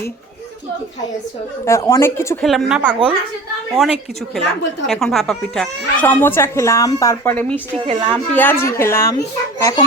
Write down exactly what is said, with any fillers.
অনেক কিছু খেলাম না পাগল, অনেক কিছু খেলাম। এখন ভাপা পিঠা, সমোচা খেলাম, তারপরে মিষ্টি খেলাম, পেঁয়াজি খেলাম, এখন